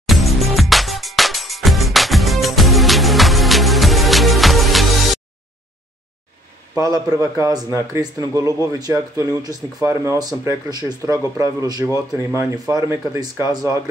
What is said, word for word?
Pala prva kazna. Kristijan Golubović je aktualni učesnik Farme osam prekršio strogo pravilo života na imanju Farme kada je iskazao agresivnu